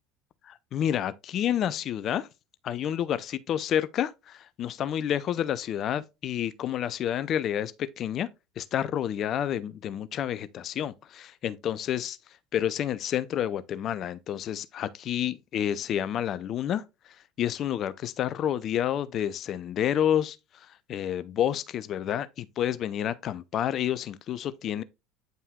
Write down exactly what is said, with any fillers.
Mira, aquí en la ciudad hay un lugarcito cerca, no está muy lejos de la ciudad y como la ciudad en realidad es pequeña, está rodeada de, de mucha vegetación. Entonces, pero es en el centro de Guatemala. Entonces, aquí eh, se llama La Luna y es un lugar que está rodeado de senderos, eh, bosques, ¿verdad? Y puedes venir a acampar. Ellos incluso tienen